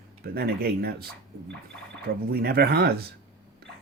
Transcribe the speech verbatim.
But then again, that's probably never has.